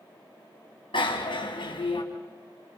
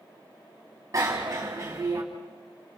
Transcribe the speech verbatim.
via